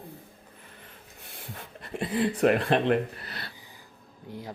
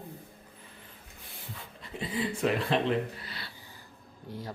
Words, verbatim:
สวยมากเลยนี่ครับ